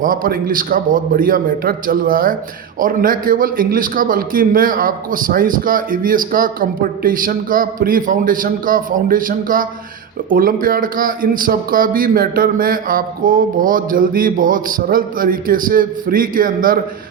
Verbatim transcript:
वहाँ पर इंग्लिश का बहुत बढ़िया मैटर चल रहा है। और न केवल इंग्लिश का बल्कि मैं आपको साइंस का, ईवीएस का, कंपटीशन का, प्री फाउंडेशन का, फाउंडेशन का, ओलंपियाड का, इन सब का भी मैटर मैं आपको बहुत जल्दी बहुत सरल तरीके से फ्री के अंदर